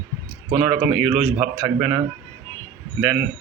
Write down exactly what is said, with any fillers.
কোনো রকম ইউলোজ ভাব থাকবে না। দেন